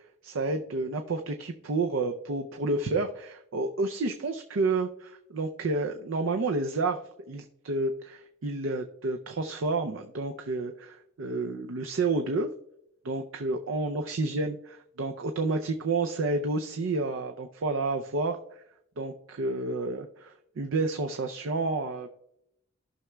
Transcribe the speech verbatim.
Ça aide, heu, n'importe qui pour, heu, pour pour le faire. Au aussi, je pense que donc heu, normalement les arbres, ils te ils, heu, te transforment donc heu heu, le C O deux donc heu, en oxygène. Donc automatiquement, ça aide aussi à donc voilà, avoir donc heu, une belle sensation, heu